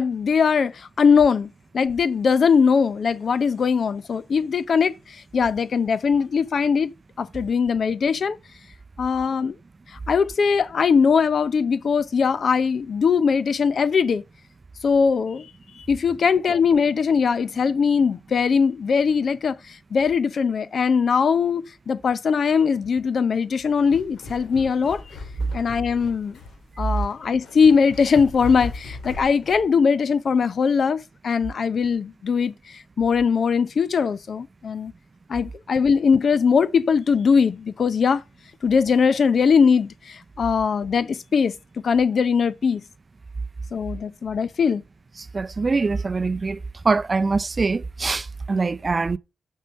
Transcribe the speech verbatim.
they are unknown, like they doesn't know like what is going on. So if they connect, yeah, they can definitely find it after doing the meditation. um, I would say I know about it because yeah, I do meditation every day. So if you can tell me meditation, yeah, it's helped me in very very like a very different way. And now the person I am is due to the meditation only. It's helped me a lot. And I am uh, I see meditation for my, like I can do meditation for my whole life, and I will do it more and more in future also. And i i will encourage more people to do it because yeah, today's generation really need uh, that space to connect their inner peace. So that's what I feel. That's a very that's a very great thought, I must say. Like, and